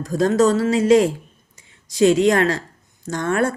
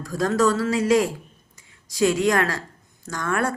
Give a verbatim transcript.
അത്ഭുതം തോന്നുന്നില്ലേ? ശരിയാണ്. നാളെ